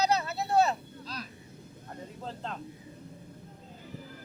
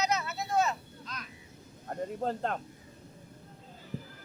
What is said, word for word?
Ada ribbon hitam.